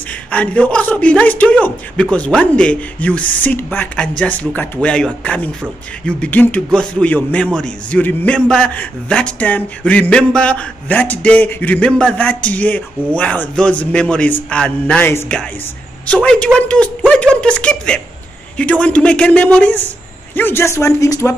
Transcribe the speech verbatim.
And they'll also be nice to you, because one day you sit back and just look at where you are coming from. You begin to go through your memories. You remember that time, remember that day, you remember that year. Wow, those memories are nice, guys. So why do you want to why do you want to skip them? You don't want to make any memories? You just want things to happen.